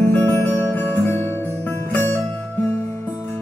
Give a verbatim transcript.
(no speech)